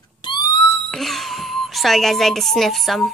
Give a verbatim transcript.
Sorry guys, I had to sniff some.